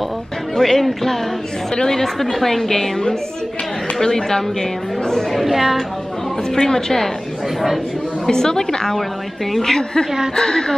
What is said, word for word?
We're in class. Literally just been playing games. Really dumb games. Yeah. That's pretty much it. We still have like an hour though, I think. Yeah, it's gonna go